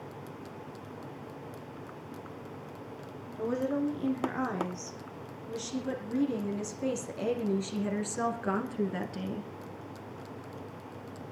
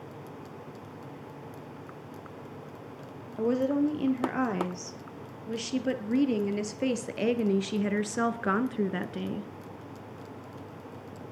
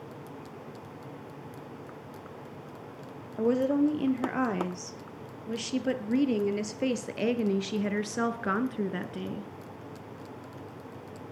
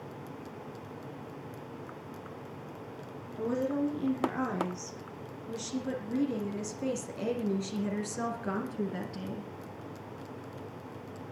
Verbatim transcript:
Or was it only in her eyes? Was she but reading in his face the agony she had herself gone through that day?